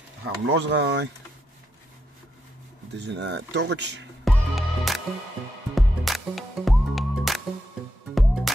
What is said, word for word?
Ga hem losdraaien. Het is een uh, torch.